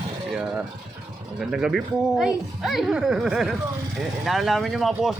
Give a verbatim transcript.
Kaya magandang gabi po. Ay! Ay! Inaala namin yung mga post